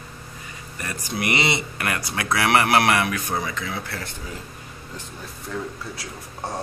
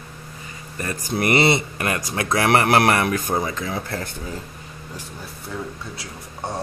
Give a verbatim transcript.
That's me, and that's my grandma and my mom before my grandma passed away. That's my favorite picture of all.